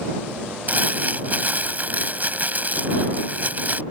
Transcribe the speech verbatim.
(no speech)